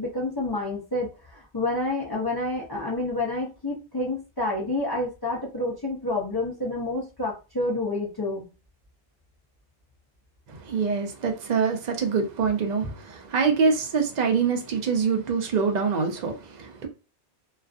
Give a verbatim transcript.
becomes a mindset. When i when i i mean when I keep things tidy, I start approaching problems in a more structured way too. Yes, that's uh, such a good point, you know. I guess this tidiness teaches you to slow down also.